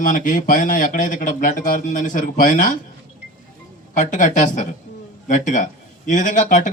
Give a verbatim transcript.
మనకి పైన ఎక్కడైతే ఇక్కడ బ్లడ్ కారుతుంది అనేసరికి పైన కట్టు కట్టేస్తారు గట్టిగా. ఈ విధంగా కట్టు